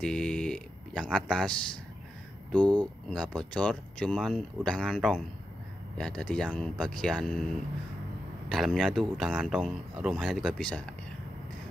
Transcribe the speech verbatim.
di yang atas tuh nggak bocor, cuman udah ngantong ya. Jadi yang bagian dalamnya itu udah ngantong, rumahnya juga bisa ya.